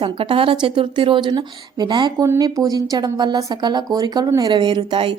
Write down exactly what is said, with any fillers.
సంకటహర చతుర్థి రోజున వినాయకుడిని పూజించడం వల్ల సకల కోరికలు నెరవేరుతాయి.